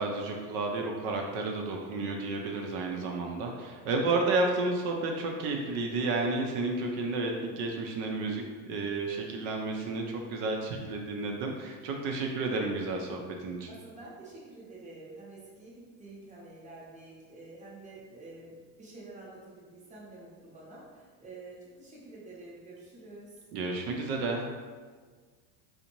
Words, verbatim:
Sadece kulağa değil, o karaktere de dokunuyor diyebiliriz aynı zamanda. Eee, bu arada yaptığımız sohbet çok keyifliydi. Yani senin kökenini ve etnik geçmişini, müzik, eee, şekillenmesini çok güzel bir şekilde dinledim. Çok teşekkür ederim güzel sohbetin için. Asıl ben teşekkür ederim. Hem eskiye gittik hem eğlendik, eee, hem de, eee, bir şeyler anlatabildiysem ne mutlu bana. Eee, çok teşekkür ederim. Görüşürüz. Görüşmek üzere.